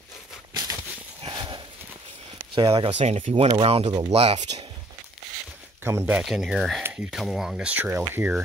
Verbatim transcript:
So yeah, like I was saying, if you went around to the left, coming back in here, you'd come along this trail here.